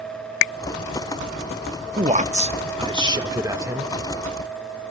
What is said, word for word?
What? I shouted at him.